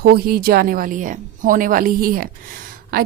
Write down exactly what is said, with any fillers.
हो ही जाने वाली है, होने वाली ही है।